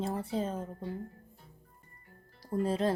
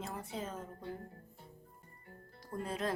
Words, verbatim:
안녕하세요 여러분. 오늘은